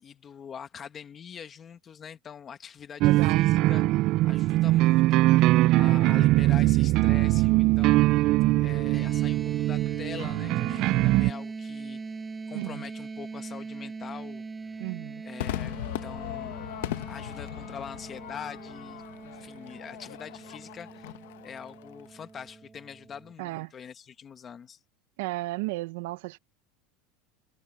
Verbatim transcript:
ido à academia juntos, né? Então, atividade física ajuda muito a, a liberar esse estresse, ou então é, a sair um pouco da tela, né? Que eu acho que também é algo que compromete um pouco a saúde mental. Uhum. É, então, ajuda a controlar a ansiedade. Enfim, a atividade física é algo fantástico e tem me ajudado muito é. aí nesses últimos anos. É mesmo, nossa,